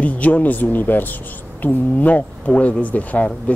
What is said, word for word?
billones de universos. Tú no puedes dejar de